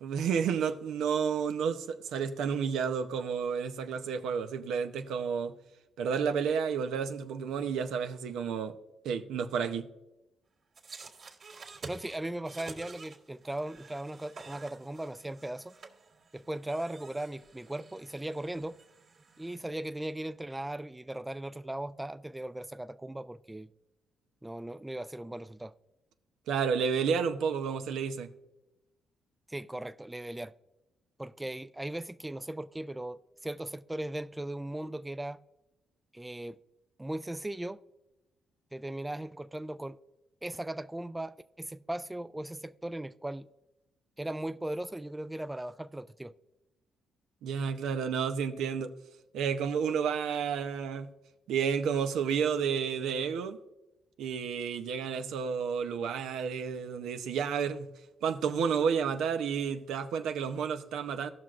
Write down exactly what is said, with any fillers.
No, no, no sa- sales tan humillado como en esa clase de juego. Simplemente es como perder la pelea y volver al centro Pokémon y ya sabes así como, hey, no es por aquí. No, sí, a mí me pasaba en Diablo que entraba, entraba a una, ca- una catacomba, me hacían pedazos. Después entraba, recuperaba mi, mi cuerpo y salía corriendo. Y sabía que tenía que ir a entrenar y derrotar en otros lados hasta antes de volver a esa catacumba porque no, no, no iba a ser un buen resultado. Claro, levelear un poco, como se le dice. Sí, correcto, levelear. Porque hay, hay veces que no sé por qué, pero ciertos sectores dentro de un mundo que era eh, muy sencillo, te terminabas encontrando con esa catacumba, ese espacio o ese sector en el cual era muy poderoso y yo creo que era para bajarte la autoestima. Ya, claro, no, sí entiendo. Eh, como uno va bien como subido de, de ego y llegan a esos lugares donde dice, ya, a ver, ¿cuántos monos voy a matar? Y te das cuenta que los monos están matando